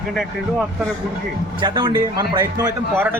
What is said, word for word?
వస్తారా గుడికి చేద్దామండి మన ప్రయత్నం అయితే పోరాటం